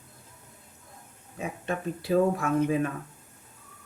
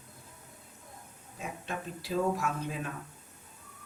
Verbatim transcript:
একটা পিঠেও ভাঙবে না।